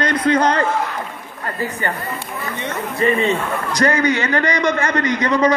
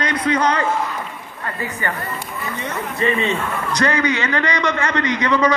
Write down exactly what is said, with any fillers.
Name, sweetheart? Adixia. And you? Jamie. Jamie, in the name of Ebony, give him a round.